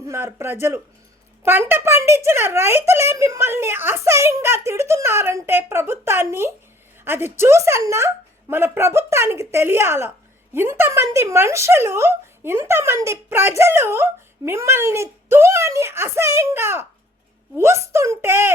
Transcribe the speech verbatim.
చేసుకుంటున్నారు ప్రజలు. పంట పండించిన రైతులే మిమ్మల్ని అసహ్యంగా తిడుతున్నారంటే ప్రభుత్వాన్ని, అది చూసన్నా మన ప్రభుత్వానికి తెలియాల. ఇంతమంది మనుషులు, ఇంతమంది ప్రజలు మిమ్మల్ని తూ అని అసహ్యంగా ఊస్తుంటే